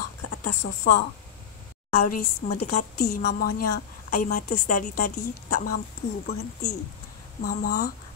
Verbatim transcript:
ke atas sofa. Haris mendekati mamahnya. Air mata sedari tadi tak mampu berhenti. Mama,